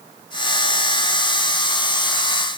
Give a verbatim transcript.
(no speech)